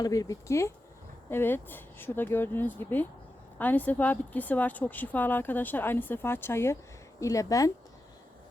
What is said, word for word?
bir bitki. Evet, şurada gördüğünüz gibi aynı sefa bitkisi var. Çok şifalı arkadaşlar. Aynı sefa çayı ile ben